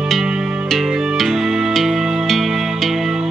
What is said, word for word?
(no speech)